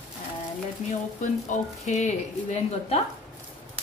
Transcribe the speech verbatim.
Let me open. Okay, ಇದೇನು ಗೊತ್ತಾ,